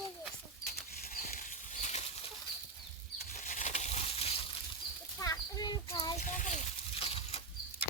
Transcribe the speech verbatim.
పక్కన కాయలు